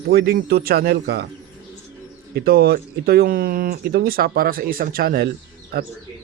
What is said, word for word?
pwedeng two channel ka. Ito ito yung itong isa para sa isang channel at